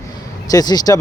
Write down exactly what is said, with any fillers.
চেসিসটা